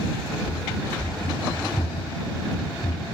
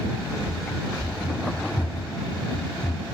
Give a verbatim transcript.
(no speech)